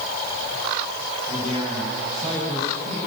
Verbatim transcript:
Cyprus